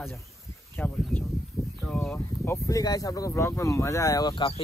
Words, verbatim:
आ जाओ, क्या बोलना चाहोगे? तो होपफुली गाइस आप लोगों को ब्लॉग में मज़ा आया होगा काफ़ी।